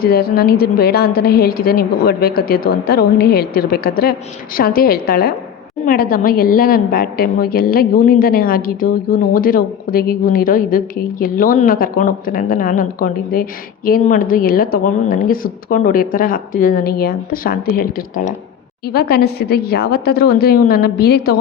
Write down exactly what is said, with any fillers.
ನಾನು ಇದನ್ನು ಬೇಡ ಅಂತಲೇ ಹೇಳ್ತಿದ್ದೆ, ನಿಮಗೂ ಒಡ್ಬೇಕತ್ತಿತ್ತು ಅಂತ ರೋಹಿಣಿ ಹೇಳ್ತಿರ್ಬೇಕಾದ್ರೆ ಶಾಂತಿ ಹೇಳ್ತಾಳೆ, ಏನು ಮಾಡೋದಮ್ಮ, ಎಲ್ಲ ನನ್ನ ಬ್ಯಾಡ್ ಟೈಮು ಎಲ್ಲ ಇವನಿಂದನೇ ಆಗಿದ್ದು, ಇವನು ಓದಿರೋ ಓದಿಗೆ ಇವನಿರೋ ಇದಕ್ಕೆ ಎಲ್ಲೋ ನನ್ನ ಕರ್ಕೊಂಡು ಹೋಗ್ತಾನೆ ಅಂತ ನಾನು ಅಂದ್ಕೊಂಡಿದ್ದೆ, ಏನು ಮಾಡೋದು ಎಲ್ಲ ತೊಗೊಂಡು ನನಗೆ ಸುತ್ಕೊಂಡು ಹೊಡೆಯೋ ಥರ ಆಗ್ತಿದೆ ನನಗೆ ಅಂತ ಶಾಂತಿ ಹೇಳ್ತಿರ್ತಾಳೆ. ಇವಾಗ ಅನ್ನಿಸ್ತಿದೆ ಯಾವತ್ತಾದರೂ ಒಂದು ನೀವು ನನ್ನ ಬೀದಿಗೆ ತೊಗೊಂಡು